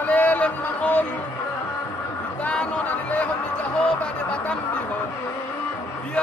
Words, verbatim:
Lelem mangol, itano na nilehon ni Jehovah ni Batambi ho.